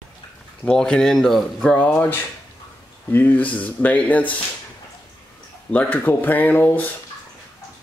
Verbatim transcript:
Walking in the garage, uses maintenance, electrical panels,